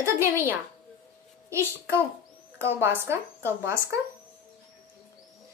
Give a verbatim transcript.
Это для меня. И кол колбаска, колбаска.